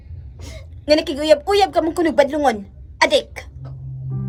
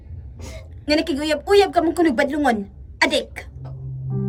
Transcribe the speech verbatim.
Nga nakiguyab-uyab ka mong kunog badlungon. Adik.